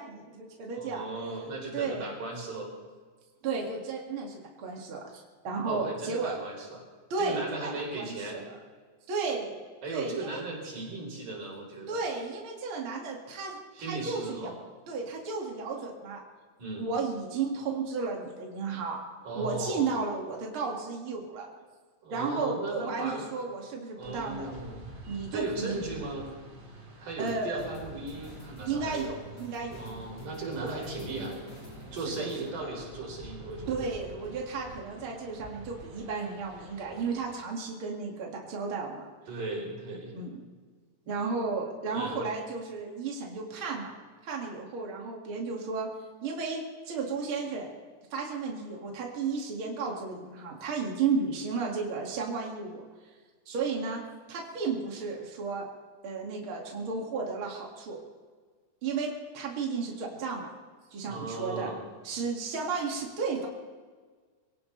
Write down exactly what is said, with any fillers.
就觉得这样。哦，那就真的打官司了。对对，真的是打官司了。然后结果，对，这个男的还没给钱。对。哎呦，这个男的挺硬气的呢，我觉得。对，因为这个男的他他就是瞄，对他就是瞄准了。嗯。我已经通知了你的银行，哦、我尽到了我的告知义务了。然后不管你说我是不是不当的，嗯、你就他有证据吗？他有调查录音？呃、应该有，应该有。哦，那这个男的还挺厉害，做生意到底是做生意。对，我觉得他可能在这个上面就比一般人要敏感，因为他长期跟那个打交道嘛。对对。嗯，然后然后后来就是一审就判嘛，判了以后，然后别人就说，因为这个周先生发现问题以后，他第一时间告知了银行，他已经履行了这个相关义务，所以呢，他并不是说呃那个从中获得了好处，因为他毕竟是转账嘛。就像你说的，是相当于是对的。